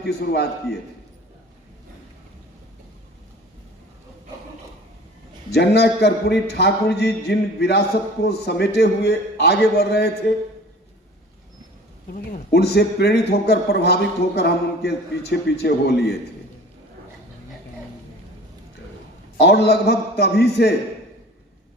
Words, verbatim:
की शुरुआत किए थे। जनक कर्पूरी ठाकुर जी जिन विरासत को समेटे हुए आगे बढ़ रहे थे, उनसे प्रेरित होकर, प्रभावित होकर हम उनके पीछे पीछे हो लिए थे। और लगभग तभी से